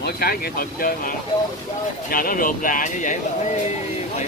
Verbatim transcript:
Mỗi cái nghệ thuật chơi mà nhờ nó rườm rà như vậy mà thấy